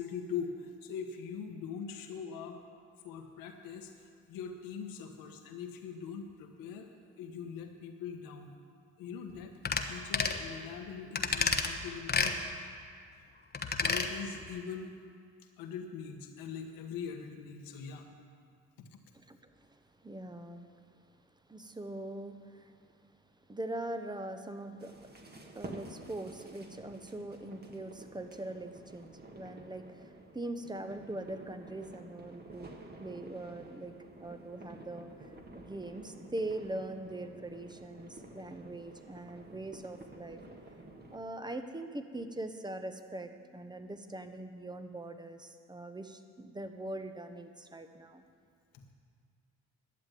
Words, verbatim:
too. So if you don't show up for practice, your team suffers, and if you don't prepare, you let people down. You know that teaching reliability and accountability qualities even adult needs, and like every adult needs. So yeah. Yeah. So there are uh, some of the uh, like sports which also includes cultural exchange when like teams travel to other countries and all to play uh, like uh, to have the games. They learn their traditions, language, and ways of life. Uh, I think it teaches uh, respect and understanding beyond borders, uh, which the world uh, needs right now.